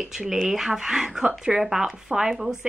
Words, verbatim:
literally have got through about five or six